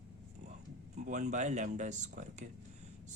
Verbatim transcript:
one by lambda square. Okay,